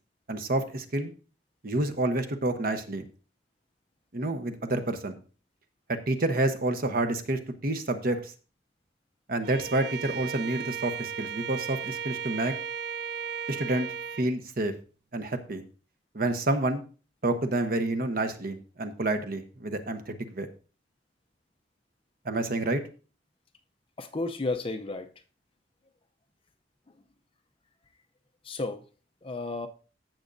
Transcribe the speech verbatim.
And soft skill, use always to talk nicely, you know, with other person. A teacher has also hard skills to teach subjects, and that's why teacher also need the soft skills, because soft skills to make student feel safe and happy when someone talk to them very, you know, nicely and politely with an empathetic way. Am I saying right? Of course, you are saying right. So, uh,